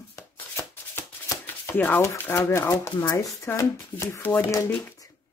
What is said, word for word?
die Aufgabe auch meistern, die vor dir liegt.